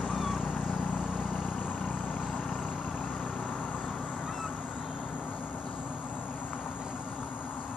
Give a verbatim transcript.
(no speech)